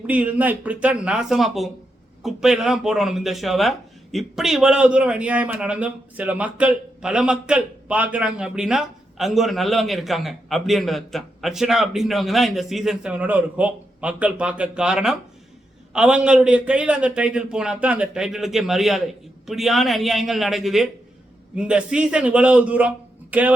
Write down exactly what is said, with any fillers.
இப்படி இருந்தால் இப்படித்தான் நாசமாக போகும், குப்பையில் தான் போடணும் இந்த ஷோவை. இப்படி இவ்வளவு தூரம் அநியாயமாக நடந்தும் சில மக்கள் பல மக்கள் பார்க்குறாங்க அப்படின்னா அங்கே ஒரு நல்லவங்க இருக்காங்க அப்படின்றது தான். அர்ச்சனா அப்படின்றவங்க தான் இந்த சீசன் செவனோட ஒரு ஹோப் மக்கள் பார்க்க காரணம். அவங்களுடைய கையில் அந்த டைட்டில் போனால் தான் அந்த டைட்டிலுக்கே மரியாதை. இப்படியான அநியாயங்கள் நடக்குது. இந்த சீசன் இவ்வளவு தூரம்